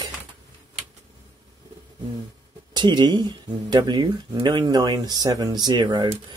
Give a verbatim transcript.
T D W nine nine seven zero